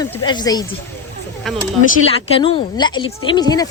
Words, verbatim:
ما بتبقاش زي دي سبحان الله. مش اللي على الكانون، لا اللي بتتعمل هنا